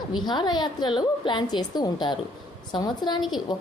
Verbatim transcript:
విహారయాత్రలు ప్లాన్ చేస్తూ ఉంటారు. సంవత్సరానికి